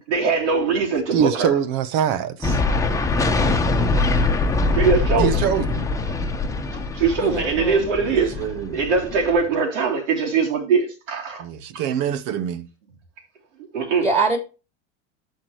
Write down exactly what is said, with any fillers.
They had no reason to. He has chosen her sides. He has chosen. He's chosen. She's chosen, and it is what it is. It doesn't take away from her talent. It just is what it is. Yeah, she can't minister to me. Mm-mm. Yeah, I didn't.